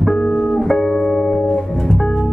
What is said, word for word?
(no speech)